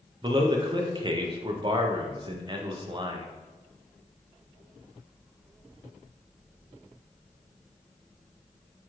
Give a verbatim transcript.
Below the cliff caves were barrooms in endless line.